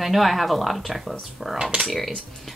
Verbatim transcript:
I know I have a lot of checklists for all the series.